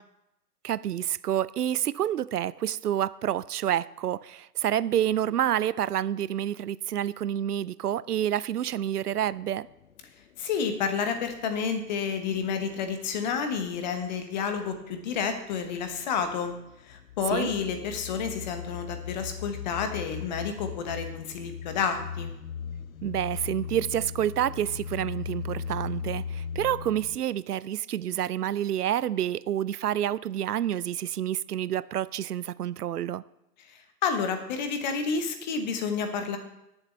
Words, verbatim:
Capisco. E secondo te questo approccio, ecco, sarebbe normale parlando di rimedi tradizionali con il medico e la fiducia migliorerebbe? Sì, parlare apertamente di rimedi tradizionali rende il dialogo più diretto e rilassato. Poi Sì? le persone si sentono davvero ascoltate e il medico può dare consigli più adatti. Beh, sentirsi ascoltati è sicuramente importante, però come si evita il rischio di usare male le erbe o di fare autodiagnosi se si mischiano i due approcci senza controllo? Allora, per evitare i rischi bisogna parlare